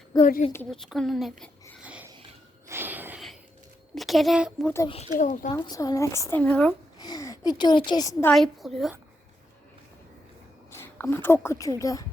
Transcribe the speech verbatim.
Gördüğünüz gibi Utku'nun evi. Bir kere burada bir şey oldu ama söylemek istemiyorum. Videonun içerisinde ayıp oluyor. Ama çok kötüydü.